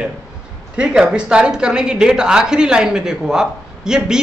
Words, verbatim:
ठीक है, विस्तारित करने की डेट आखिरी लाइन में देखो आप, ये बीस